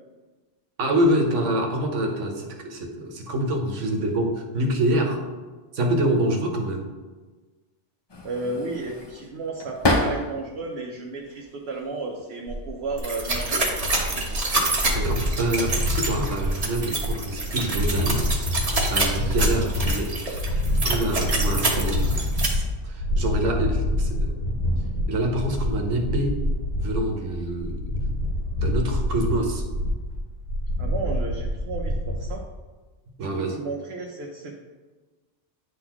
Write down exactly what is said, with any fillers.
Ah oui, ouais, tu as par contre, tu as tu as cette cette cette compétence d'utiliser des bombes nucléaires. C'est un peu dan dangereux quand même. Heu, oui, effectivement, ça peut paraître dangereux, mais je maîtrise totalement, heu, c'est mon pouvoir, heu, magique. D'accord. Heu, tu sais par par exemple, je crois que c'est une heu, tout à l'heure, je disais comme un comme un comment genre il a il c'est il a l'apparence comme un épée venant du d'un autre cosmos. Ah non, heu, j'ai trop envie de faire ça. Bah, Tu peux me vas-y. montrer cette cette